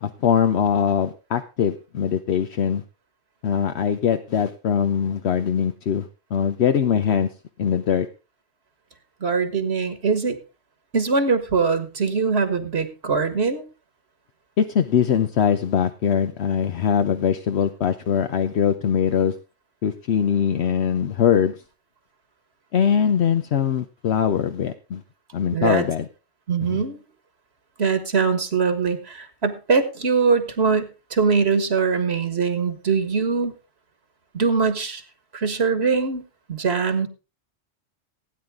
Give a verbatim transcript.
a form of active meditation. Uh, I get that from gardening too. Uh, getting my hands in the dirt. Gardening is it is wonderful. Do you have a big garden? It's a decent sized backyard. I have a vegetable patch where I grow tomatoes, zucchini, and herbs, and then some flower bed. I mean flower That's bed. Mhm. hmm That sounds lovely. I bet your to- tomatoes are amazing. Do you do much preserving? Jam?